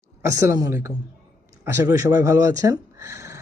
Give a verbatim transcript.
আসসালামু আলাইকুম। আশা করি সবাই ভালো আছেন।